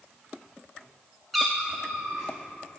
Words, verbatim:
(no speech)